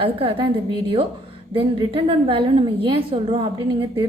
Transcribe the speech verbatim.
அதுக்காக தான் இந்த வீடியோ. தென் ரிட்டர்ன் டவுன் வேல்யூ நம்ம ஏன் சொல்கிறோம் அப்படின்னு நீங்கள் தெரிஞ்சு